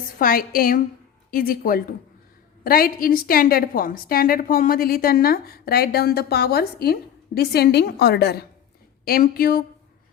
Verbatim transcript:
phi m is equal to, write in standard form. Standard form मध्ये लिहिताना write down the powers in descending order. M cube